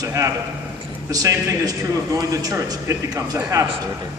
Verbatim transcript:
a habit. The same thing is true of going to church. It becomes a habit.